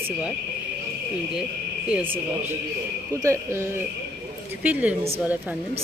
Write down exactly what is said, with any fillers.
var. Böyle beyazı var. Burada e, küpelerimiz var efendim.